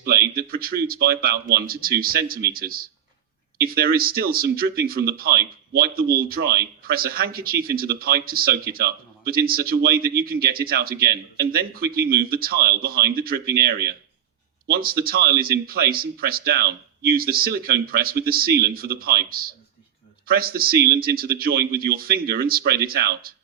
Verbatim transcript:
blade that protrudes by about one to two centimeters. If there is still some dripping from the pipe, wipe the wall dry, press a handkerchief into the pipe to soak it up, but in such a way that you can get it out again, and then quickly move the tile behind the dripping area. Once the tile is in place and pressed down, use the silicone press with the sealant for the pipes. Press the sealant into the joint with your finger and spread it out.